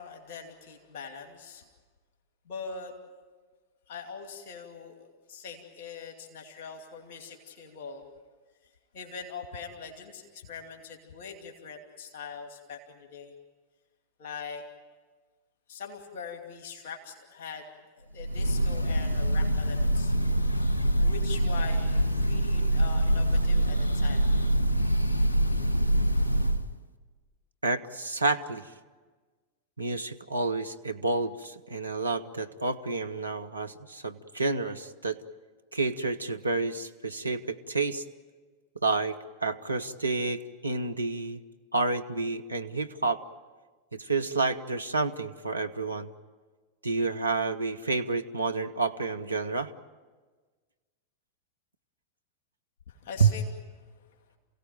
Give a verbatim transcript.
a delicate balance, but I also think it's natural for music to evolve. Even Open Legends experimented with different styles back in the day. Like some of Garvey's tracks had the disco and rock elements, which was really uh, innovative at the time. Exactly. Music always evolves, and I love that O P M now has subgenres that cater to very specific tastes, like acoustic, indie, R and B, and B, and hip hop. It feels like there's something for everyone. Do you have a favorite modern O P M genre? I think